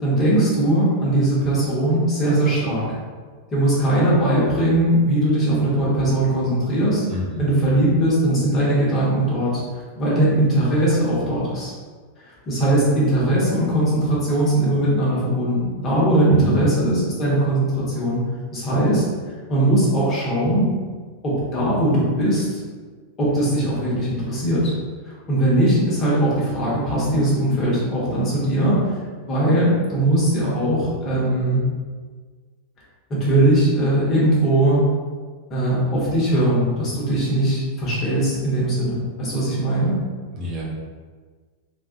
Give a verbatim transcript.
dann denkst du an diese Person sehr, sehr stark. Dir muss keiner beibringen, wie du dich auf 'ne Poi Person konzentrierst. Wenn du verliebt bist, dann sind deine Gedanken dort, weil dein Interesse auch dort ist. Das heißt, Interesse und Konzentration sind immer miteinander verbunden. Da, wo dein Interesse ist, ist deine Konzentration. Das heißt, man muss auch schauen, ob da, wo du bist ob das dich auch wirklich interessiert. Und wenn nicht, ist halt auch die Frage, passt dieses Umfeld auch dann zu dir? Weil du musst ja auch, ähm natürlich, äh, irgendwo, äh, auf dich hören, dass du dich nicht verstellst in dem Sinne. Weißt du, was ich meine? Ja.